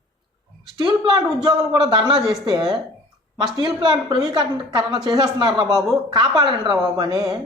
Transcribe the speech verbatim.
steel plant ఉద్యోగులు కూడా ధర్నా చేస్తే మా స్టీల్ ప్లాంట్ ప్రైవేటీకరణ చేసేస్తున్నారా బాబు, కాపాడండి రా బాబు అని